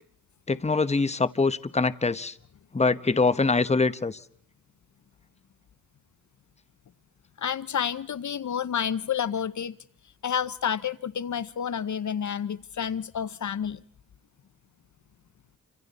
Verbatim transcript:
Technology is supposed to connect us, but it often isolates us. I'm trying to be more mindful about it. I have started putting my phone away when I'm with friends or family.